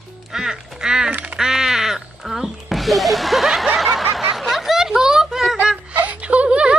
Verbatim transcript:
อ่ะอ่ะอ่ะอ๋อมันคือถูกถูก